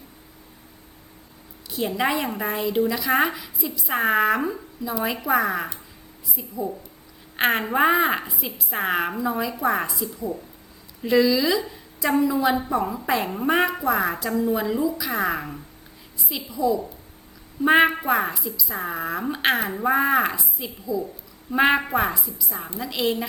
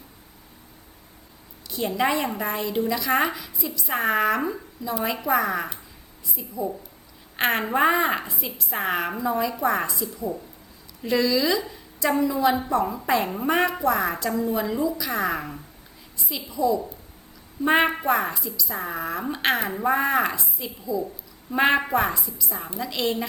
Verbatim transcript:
เขียนได้อย่างไรดูนะคะสิบสามน้อยกว่าสิบหกอ่านว่าสิบสามน้อยกว่าสิบหกหรือจำนวนป๋องแป๋งมากกว่าจำนวนลูกข่างสิบหกมากกว่าสิบสามอ่านว่าสิบหกมากกว่าสิบสามนั่นเองนะคะ